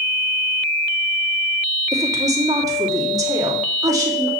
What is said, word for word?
If it was not for the entail, I should not